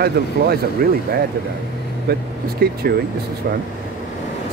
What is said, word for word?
The flies are really bad today, but just keep chewing. This is fun.